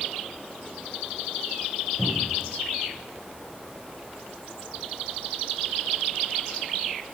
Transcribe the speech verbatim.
(no speech)